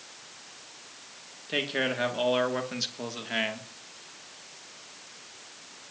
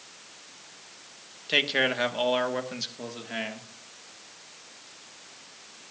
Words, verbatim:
Take care to have all our weapons close at hand.